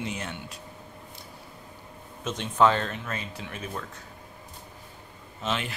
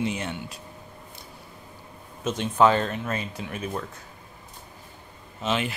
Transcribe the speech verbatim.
in the end. Building fire and rain didn't really work. Uh, yeah.